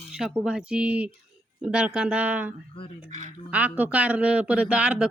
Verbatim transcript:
shampoo भाजी, डाळ कांदा, आक कारलं, परत अर्ध